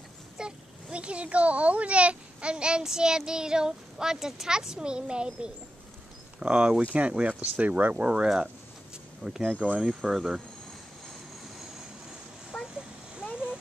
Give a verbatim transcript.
So we could go over there and, and see if they don't want to touch me, maybe. Uh, we can't. We have to stay right where we're at. We can't go any further. But maybe